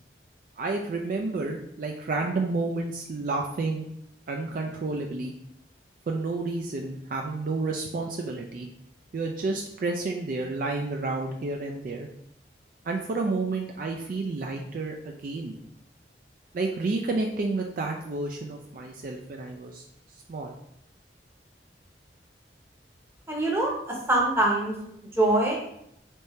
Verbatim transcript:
I remember like random moments laughing uncontrollably for no reason, having no responsibility. You're just present there, lying around here and there. And for a moment, I feel lighter again, like reconnecting with that version of myself when I was small. And you know, sometimes joy